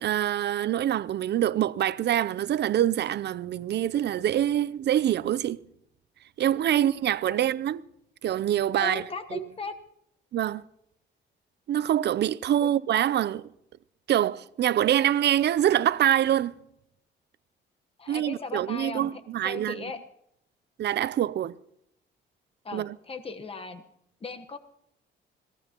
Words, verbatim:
ờ, nỗi lòng của mình được bộc bạch ra mà nó rất là đơn giản mà mình nghe rất là dễ dễ hiểu ấy chị. Em cũng hay nghe nhạc của Đen lắm, kiểu nhiều Ôi bài. cá tính phết. Vâng, nó không kiểu bị thô quá mà kiểu nhạc của Đen em nghe nhá rất là bắt tai luôn, nghe Em biết mà sao bắt kiểu nghe tay có không? Theo, vài theo chị lần ấy, là đã thuộc rồi. ờ, Vâng. theo chị là Đen có